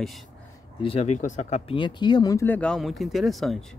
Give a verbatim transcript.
Ele já vem com essa capinha aqui, é muito legal, muito interessante.